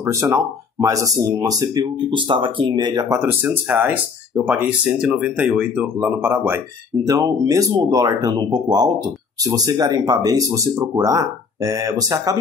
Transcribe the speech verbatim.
profissional, mas assim, uma C P U que custava aqui em média quatrocentos reais, eu paguei cento e noventa e oito lá no Paraguai. Então, mesmo o dólar estando um pouco alto, se você garimpar bem, se você procurar, é, você acaba